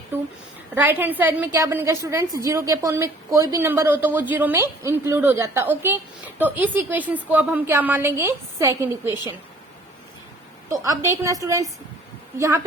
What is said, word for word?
To. Right hand side में क्या बनेगा स्टूडेंट्स, जीरो के अपॉन में कोई भी नंबर हो तो वो जीरो में इंक्लूड हो जाता। ओके, तो इस इक्वेशन को अब हम क्या मान लेंगे, सेकेंड इक्वेशन। तो अब देखना स्टूडेंट्स, यहाँ पे